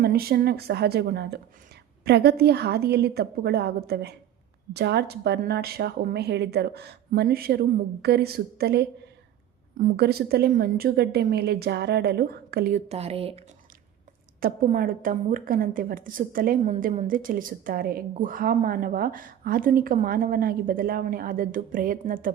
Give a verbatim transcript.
ಮನುಷ್ಯನ ಸಹಜ ಗುಣ ಅದು. ಪ್ರಗತಿಯ ಹಾದಿಯಲ್ಲಿ ತಪ್ಪುಗಳು ಆಗುತ್ತವೆ. ಜಾರ್ಜ್ ಬರ್ನಾರ್ಡ್ ಶಾ ಒಮ್ಮೆ ಹೇಳಿದ್ದರು, ಮನುಷ್ಯರು ಮುಗ್ಗರಿಸುತ್ತಲೇ ಮುಗ್ಗರಿಸುತ್ತಲೇ ಮಂಜುಗಡ್ಡೆ ಮೇಲೆ ಜಾರಾಡಲು ಕಲಿಯುತ್ತಾರೆ. ತಪ್ಪು ಮಾಡುತ್ತಾ ಮೂರ್ಖನಂತೆ ವರ್ತಿಸುತ್ತಲೇ ಮುಂದೆ ಮುಂದೆ ಚಲಿಸುತ್ತಾರೆ. ಗುಹಾ ಮಾನವ ಆಧುನಿಕ ಮಾನವನಾಗಿ ಬದಲಾವಣೆ ಆದದ್ದು ಪ್ರಯತ್ನ ತಪ್ಪು